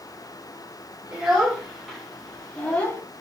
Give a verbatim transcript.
Hello? Hello?